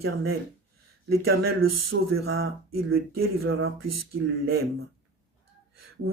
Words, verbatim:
l'Éternel. L'Éternel le sauvera, il le délivrera puisqu'il l'aime.